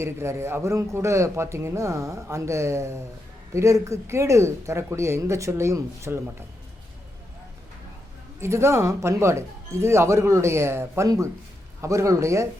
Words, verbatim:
இருக்கிறாரு. அவரும் கூட பார்த்திங்கன்னா அந்த பிறருக்கு கேடு தரக்கூடிய எந்த சொல்லையும் சொல்ல மாட்டாங்க. இதுதான் பண்பாடு, இது அவர்களுடைய பண்பு, அவர்களுடைய